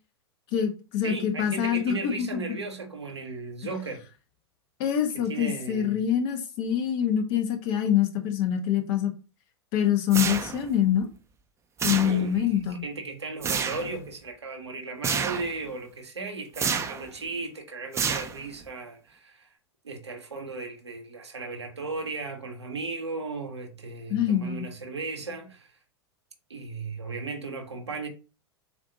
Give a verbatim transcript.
que, o sea, que Sí, hay pasa gente que algo. tiene risa nerviosa como en el Joker, que Eso, que se tiene... ríen así y uno piensa que, ay, no, esta persona, ¿qué le pasa? Pero son reacciones, ¿no? En el Hay momento. gente que está en los velorios, que se le acaba de morir la madre o lo que sea, y están contando chistes, cagándose de risa este, al fondo de, de la sala velatoria con los amigos, este, Ay, tomando no. una cerveza, y obviamente uno acompaña